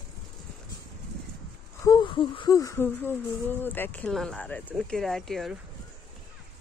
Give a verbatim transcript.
त्यहाँ खेल्न लाएर चाहिँ केटाकेटीहरू